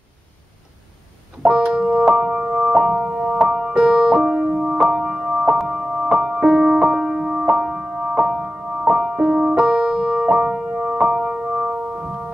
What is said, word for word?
(no speech)